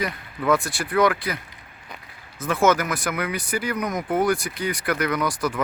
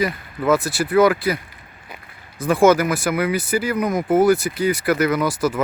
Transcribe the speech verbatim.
двадцять четвірки. Знаходимося ми в місті Рівному по вулиці Київська, дев'яносто два.